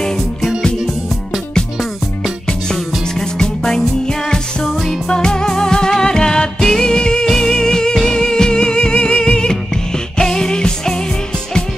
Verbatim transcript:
Vente a mí, si buscas compañía soy para ti.